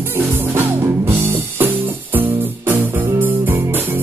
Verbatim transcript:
(no speech)